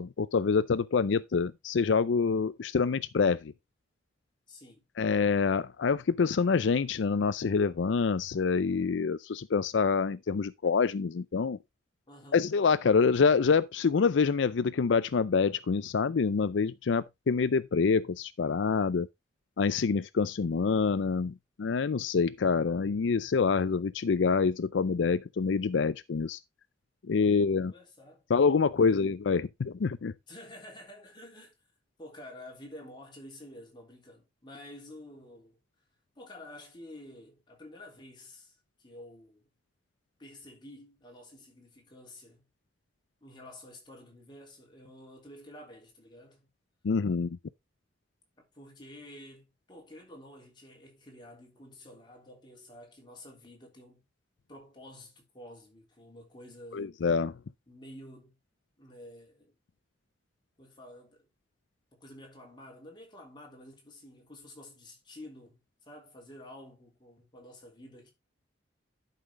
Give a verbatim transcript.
ou talvez até do planeta, seja algo extremamente breve. Sim. É, aí eu fiquei pensando na gente, né, na nossa irrelevância, e se você pensar em termos de cosmos, então... Uhum. Aí, sei lá, cara, já, já é a segunda vez na minha vida que me bate uma bad com isso, sabe? Uma vez tinha uma época que fiquei meio deprê com essas paradas, a insignificância humana, é, não sei, cara. Aí, sei lá, resolvi te ligar e trocar uma ideia que eu tô meio de bad com isso. E... Fala alguma coisa aí, vai. Pô, cara, a vida é morte, é isso aí mesmo, não brincando. Mas o. Pô, cara, acho que a primeira vez que eu percebi a nossa insignificância em relação à história do universo, eu, eu também fiquei na bad, tá ligado? Uhum. Porque, pô, querendo ou não, a gente é, é criado e condicionado a pensar que nossa vida tem um propósito cósmico, uma coisa Pois é. meio. Né, como é que fala? Uma coisa meio aclamada, não é nem aclamada, mas é tipo assim, é como se fosse nosso destino, sabe? Fazer algo com, com a nossa vida que